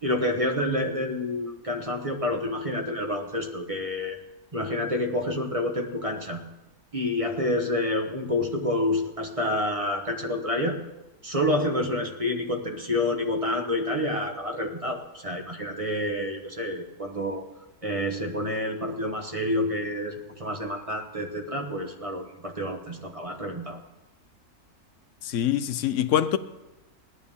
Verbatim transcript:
Y lo que decías del, del cansancio, claro, tú imagínate en el baloncesto, que imagínate que coges un rebote en tu cancha y haces eh, un coast to coast hasta cancha contraria, solo haciendo eso en sprint y con tensión y botando y tal, ya acabas reventado. O sea, imagínate, yo qué sé, cuando eh, se pone el partido más serio, que es mucho más demandante, etcétera, pues claro, un partido de baloncesto acabas reventado. Sí, sí, sí. ¿Y cuánto